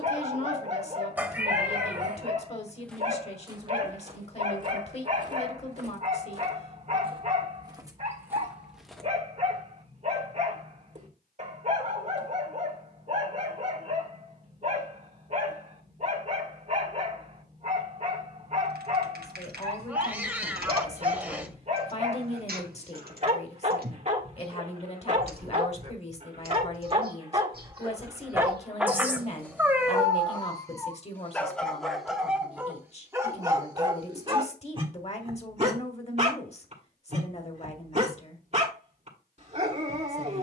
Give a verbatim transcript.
Occasional openness and opportunity again to expose the administration's weakness in claiming complete political democracy. They all returned at the same time, finding it in a state of great excitement, it having been attacked a few hours previously by a party of Indians who had succeeded in killing two men and in making off with sixty horses belonging to Company H. We can never do it. It's too steep. The wagons will run over the mules, said another wagon master.